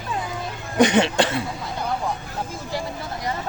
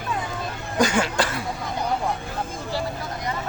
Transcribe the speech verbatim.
Tapi hujan kan ya.